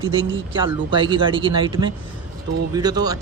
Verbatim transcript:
देंगी, क्या लुक आएगी गाड़ी की नाइट में। तो वीडियो तो